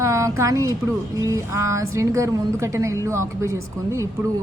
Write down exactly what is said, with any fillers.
కానీ ఇప్పుడు ఈ శ్రీను గారు ముందు కట్టిన ఇల్లు ఆక్యుపై చేసుకుంది. ఇప్పుడు